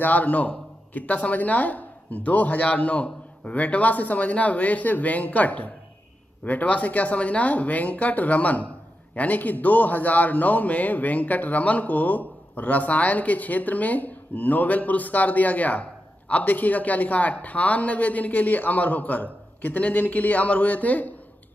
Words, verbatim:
हजार नौ, कितना समझना है, दो हजार नौ। वेटवा से समझना है, वे से वेंकट, वेटवा से क्या समझना है, वेंकट रमन, यानी कि दो हजार नौ में वेंकट रमन को रसायन के क्षेत्र में नोबेल पुरस्कार दिया गया। अब देखिएगा क्या लिखा है, अट्ठानवे दिन के लिए अमर होकर, कितने दिन के लिए अमर हुए थे,